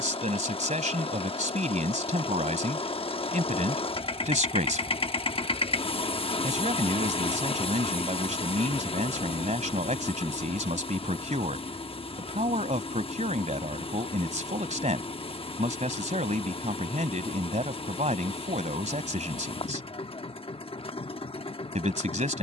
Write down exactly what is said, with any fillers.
in a succession of expedients temporizing, impotent, disgraceful. As revenue is the essential engine by which the means of answering national exigencies must be procured, the power of procuring that article in its full extent must necessarily be comprehended in that of providing for those exigencies. If its existence